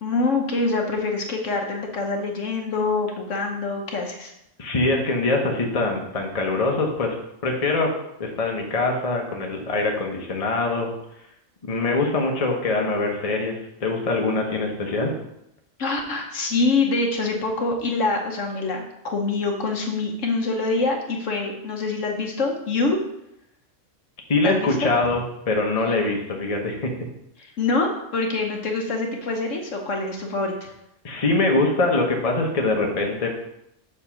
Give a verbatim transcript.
Mm, ¿qué? O sea, ¿prefieres que quedarte en tu casa leyendo, jugando? ¿Qué haces? Sí, es que en días así tan, tan calurosos, pues prefiero estar en mi casa con el aire acondicionado. Me gusta mucho quedarme a ver series. ¿Te gusta alguna así en especial? Ah, sí, de hecho hace poco y la, o sea, me la comí o consumí en un solo día y fue, no sé si la has visto, You, Sí la ¿la he has visto? escuchado, pero no la he visto, fíjate. ¿No? ¿Porque no te gusta ese tipo de series o cuál es tu favorita? Sí me gusta, lo que pasa es que de repente